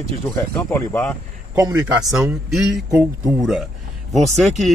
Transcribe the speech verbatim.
do Recanto Olivar, comunicação e cultura. Você que